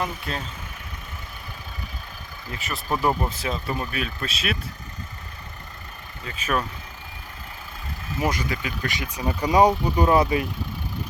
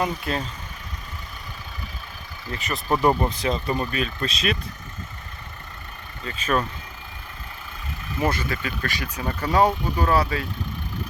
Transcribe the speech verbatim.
Якщо сподобався автомобіль, пишіть. Якщо можете, підпишіться на канал, буду радий.